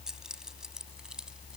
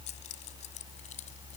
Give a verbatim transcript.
(no speech)